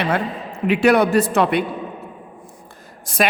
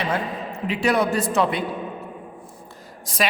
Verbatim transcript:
detail of this topic.